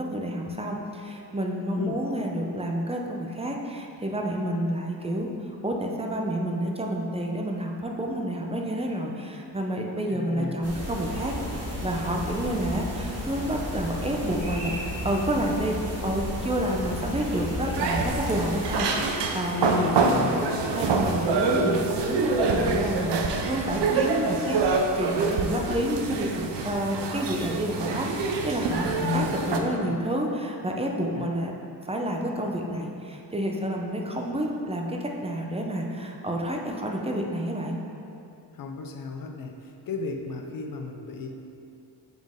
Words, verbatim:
ở đại học xong, mình mong muốn được làm cái công việc khác, thì ba mẹ mình lại kiểu ủa tại sao ba mẹ mình đã cho mình tiền để mình học hết bốn năm đại học đó như thế rồi mà mày, bây giờ mình lại chọn cái công việc khác, và họ kiểu như là cứ bắt đầu ép buộc mình là ừ có làm đi, ừ chưa làm mình sao biết được đó là nó có phù hợp hay không, à mình phải khiến là cái chuyện mình góp lý cái việc cái việc là đi khóa, cái là họ áp lực rất là nhiều thứ và ép buộc mình là phải làm cái công việc này, thì thực sự là mình không biết làm cái cách nào để mà ở thoát ra khỏi được cái việc này các bạn. Không có sao hết nè, cái việc mà khi mà mình bị